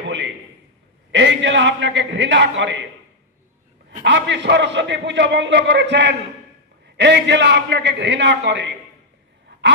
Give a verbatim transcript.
বলে এই জেলা আপনাকে ঘৃণা করে। আপনি সরস্বতী পূজা বন্ধ করেছেন, এই জেলা আপনাকে ঘৃণা করে।